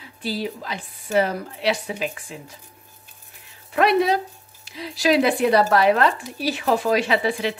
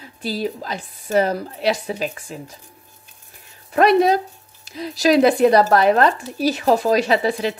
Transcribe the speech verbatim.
die als ähm, Erste weg sind. Freunde, schön, dass ihr dabei wart. Ich hoffe, euch hat das Rezept